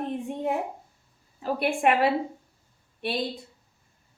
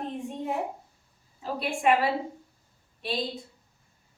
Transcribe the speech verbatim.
Easy है। Okay, seven, eight,